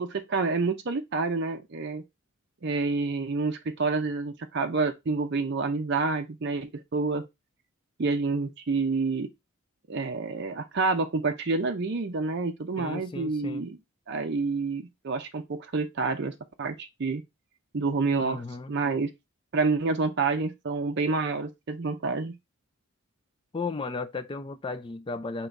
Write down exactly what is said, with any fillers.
você, cara, é muito solitário, né? É, é, em um escritório, às vezes, a gente acaba desenvolvendo amizades, né? E pessoas que a gente é, acaba compartilhando a vida, né? E tudo Sim, mais. sim, sim. E aí eu acho que é um pouco solitário essa parte de, do home office. Aham. Mas, para mim, as vantagens são bem maiores que as desvantagens. Pô, mano, eu até tenho vontade de trabalhar